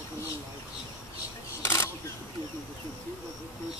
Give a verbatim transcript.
Kann man leisten. Ich habe diskutiert und das ist